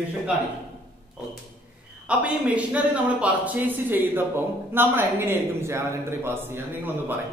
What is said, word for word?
കാണിക്കും. ഓക്കെ, അപ്പൊ ഈ മെഷീനറി നമ്മൾ പർച്ചേസ് ചെയ്തപ്പോൾ നമ്മൾ എങ്ങനെയായിരിക്കും ചാനൽ എൻട്രി പാസ് ചെയ്യുക? നിങ്ങളൊന്ന് പറയും.